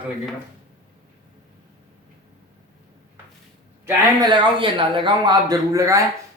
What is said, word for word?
लगेगा चाहे मैं लगाऊं या ना लगाऊं, आप जरूर लगाएं।